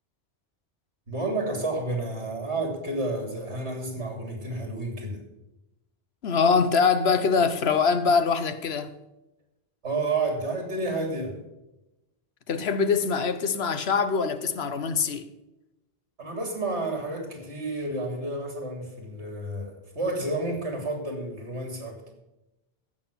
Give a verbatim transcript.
بقول لك يا صاحبي، انا قاعد كده زهقان، عايز اسمع اغنيتين حلوين كده. اه، انت قاعد بقى كده في روقان بقى لوحدك كده؟ اه، قاعد قاعد الدنيا هاديه. انت بتحب تسمع ايه؟ بتسمع شعبي ولا بتسمع رومانسي؟ انا بسمع على حاجات كتير، يعني ده مثلا في ال- في وقت زي ده ممكن افضل الرومانسي اكتر.